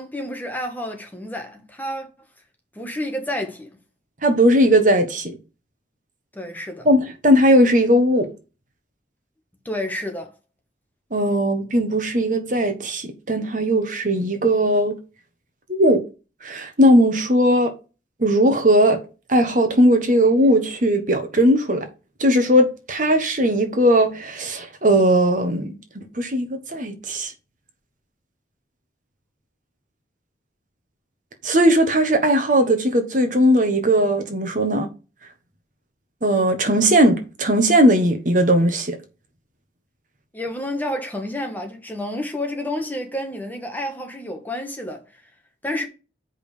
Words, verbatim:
并不是爱好的承载，它不是一个载体。它不是一个载体，对，是的，但但它又是一个物。对，是的，呃，并不是一个载体，但它又是一个物。那么说，如何爱好通过这个物去表征出来？就是说，它是一个，呃，不是一个载体，所以说它是爱好的这个最终的一个怎么说呢？呃，呈现呈现的一一个东西。也不能叫呈现吧，就只能说这个东西跟你的那个爱好是有关系的。但是